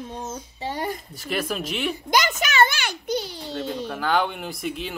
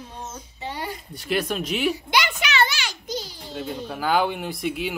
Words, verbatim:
Não esqueçam de deixar o like, se inscrever no canal e nos seguir no